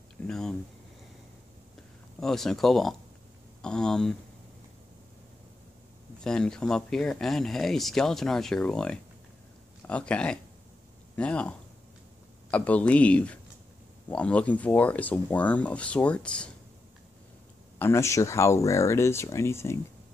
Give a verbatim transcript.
No. Oh, some cobalt. Um. Then come up here and hey, skeleton archer boy. Okay. Now, I believe what I'm looking for is a worm of sorts. I'm not sure how rare it is or anything.